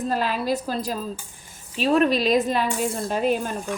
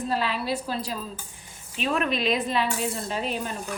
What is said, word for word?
Language కొంచెం pure village language ఉంటుంది, ఏమనుకో.